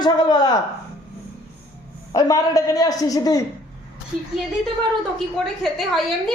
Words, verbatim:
সকালবেলা ওই মারে ডেকে নিয়ে আসছি সেটি শিখিয়ে দিতে পারো তো কি করে খেতে হয় এমনি